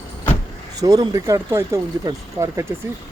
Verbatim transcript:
Showroom రికార్డ్తో అయితే ఉంది friends. కార్కి వచ్చేసి